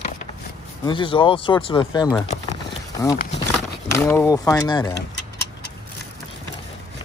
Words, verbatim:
And there's just all sorts of ephemera. Well, you know where we'll find that at.